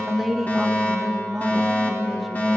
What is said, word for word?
A lady walking through the mud in a blizzard.